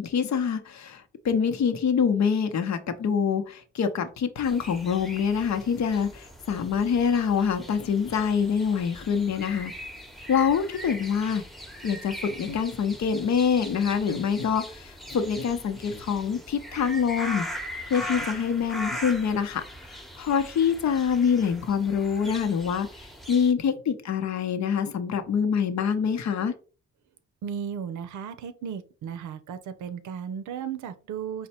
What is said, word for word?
ที่จะเป็นวิธีที่ดูเมฆอะค่ะกับดูเกี่ยวกับทิศทางของลมเนี่ยนะคะที่จะสามารถให้เราอะค่ะตัดสินใจได้ไวขึ้นเนี่ยนะคะแล้วถ้าเกิดว่าอยากจะฝึกในการสังเกตเมฆนะคะหรือไม่ก็ฝึกในการสังเกตของทิศทางลมเพื่อที่จะให้แม่นขึ้นเนี่ยน่ะค่ะพอที่จะมีแหล่งความรู้นะคะหรือว่ามีเทคนิคอะไรนะคะสำหรับมือใหม่บ้างไหมคะมีอยู่นะคะเทคนิคนะคะก็จะเป็นการเริ่มจากดู